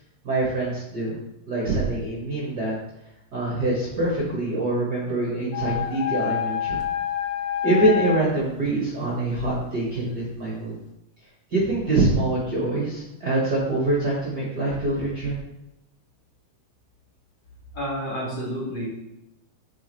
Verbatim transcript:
my friends do, like sending a meme that uh, hits perfectly or remembering a tiny detail I mentioned. Even a random breeze on a hot day can lift my mood. Do you think these small joys adds up over time to make life feel richer? Uh, absolutely.